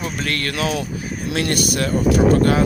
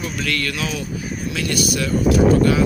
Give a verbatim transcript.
Probably, you know, minister of propaganda.